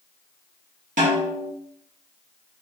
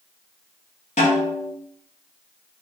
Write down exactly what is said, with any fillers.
(no speech)